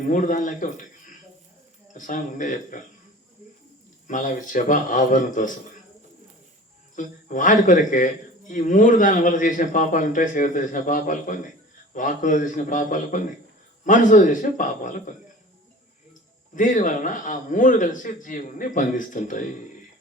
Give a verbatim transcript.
మూడు దానిలోకే ఉంటాయి. స్వామి ముందే చెప్పారు. మళ్ళా శప ఆభరణ దోషం. వాటి కొరకే ఈ మూడు దాని వల్ల చేసిన పాపాలు ఉంటాయి. శరీరంతో చేసిన పాపాలు కొన్ని, వాక్కులో చేసిన పాపాలు కొన్ని, మనసులో చేసిన పాపాలు కొన్ని. దీని వలన ఆ మూడు కలిసి జీవుణ్ణి బంధిస్తుంటాయి.